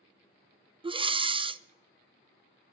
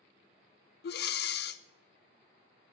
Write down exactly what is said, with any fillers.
(no speech)